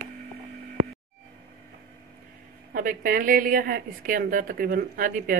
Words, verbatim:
अब एक पैन ले लिया है, इसके अंदर तकरीबन आधी प्याली